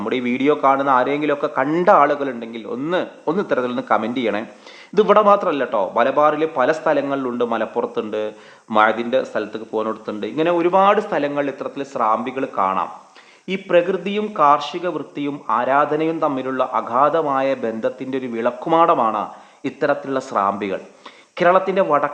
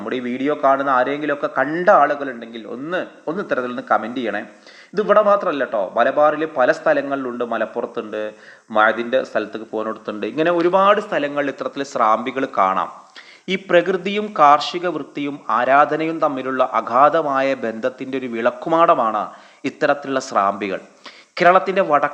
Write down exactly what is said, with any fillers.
നമ്മുടെ ഈ വീഡിയോ കാണുന്ന ആരെങ്കിലുമൊക്കെ കണ്ട ആളുകളുണ്ടെങ്കിൽ ഒന്ന് ഒന്ന് ഇത്തരത്തിൽ ഒന്ന് കമൻറ്റ് ചെയ്യണേ. ഇത് ഇവിടെ മാത്രമല്ല കേട്ടോ, മലബാറിൽ പല സ്ഥലങ്ങളിലുണ്ട്. മലപ്പുറത്തുണ്ട്, മഴതിൻ്റെ സ്ഥലത്തേക്ക് പോകുന്നിടത്തുണ്ട്. ഇങ്ങനെ ഒരുപാട് സ്ഥലങ്ങളിൽ ഇത്തരത്തിൽ സ്രാമ്പികൾ കാണാം. ഈ പ്രകൃതിയും കാർഷിക വൃത്തിയും ആരാധനയും തമ്മിലുള്ള അഗാധമായ ബന്ധത്തിൻ്റെ ഒരു വിളക്കുമാടമാണ് ഇത്തരത്തിലുള്ള സ്രാമ്പികൾ. കേരളത്തിൻ്റെ വടക്ക്